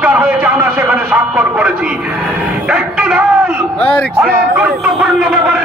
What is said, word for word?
হয়েছে, আমরা সেখানে স্বাক্ষর করেছি। একটি দল অনেক গুরুত্বপূর্ণ ব্যাপারে